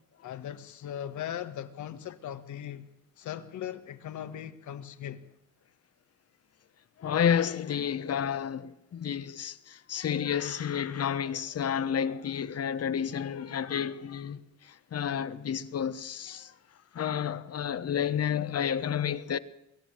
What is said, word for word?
And that's uh, where the concept of the circular economy comes in. Oh yes, the uh, the s- serious economics, unlike the uh, tradition, uh, take me uh, dispose uh, uh, linear uh, economic that